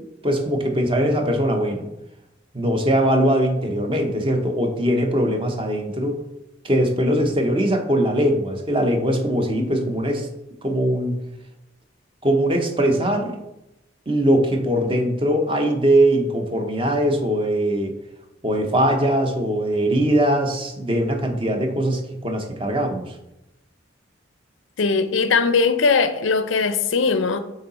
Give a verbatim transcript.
pues como que pensar en esa persona, bueno, no se ha evaluado interiormente, ¿cierto? O tiene problemas adentro que después los exterioriza con la lengua. Es que la lengua es como sí, pues como, una, ex- como un, como un expresar lo que por dentro hay de inconformidades o de, o de fallas o de heridas, de una cantidad de cosas que- con las que cargamos. Sí, y también que lo que decimos